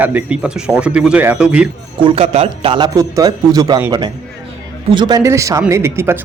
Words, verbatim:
আর দেখতেই পাচ্ছ সরস্বতী পুজোয় এত ভিড় কলকাতার টালা প্রত্যয় পুজো প্রাঙ্গণে। পুজো প্যান্ডেলের সামনে দেখতেই পাচ্ছ